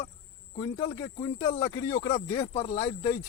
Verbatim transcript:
quintal के quintal लकड़ी ओकरा देह पर लाद दै